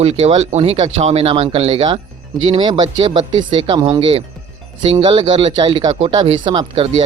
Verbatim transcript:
School केवल उन्हीं कक्षाओं में नामांकन लेगा जिनमें बच्चे बत्तीस से कम होंगे। सिंगल गर्ल चाइल्ड का कोटा भी समाप्त कर दिया